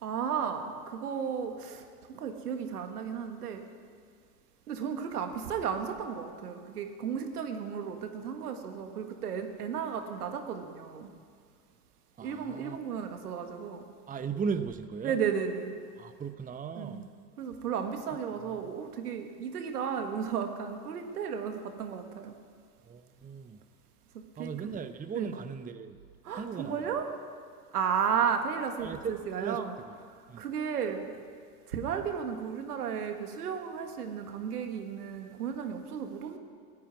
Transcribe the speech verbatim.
아, 그거 정확하게 기억이 잘 안 나긴 하는데 근데 저는 그렇게 아, 비싸게 안 샀던 것 같아요. 그게 공식적인 경로로 어쨌든 산 거였어서 그리고 그때 엔, 엔화가 좀 낮았거든요. 아, 일본 일본 공연을 갔어가지고. 아, 일본에서 보신 거예요? 네네네. 아, 그렇구나. 네. 그래서 별로 안 비싸게 봐서 오, 되게 이득이다 이러면서 약간 꿀인데 이러면서 봤던 것 같아요. 음. 아, 나 맨날 일본은 네. 가는데 한국은 정말요? 아, 테일러 스위프트가요? 그게 제가 알기로는 그 우리나라에 그 수영할 수 있는 관객이 있는 공연장이 없어서 못 온